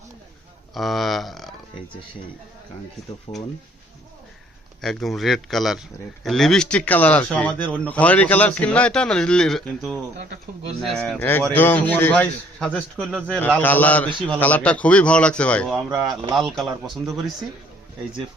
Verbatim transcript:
এই যে সেই কাঙ্ক্ষিত ফোন, একদম রেড কালার, লিপস্টিক কালার আছে আমাদের। অন্য খয়েরি কালার কিনা এটা না, কিন্তু এটা খুব গর্জিয়াস, একদম ভাই সাজেস্ট করলো যে লাল কালার বেশি ভালো লাগে। কালারটা খুবই ভালো লাগছে ভাই, তো আমরা লাল কালার পছন্দ করেছি। এই যে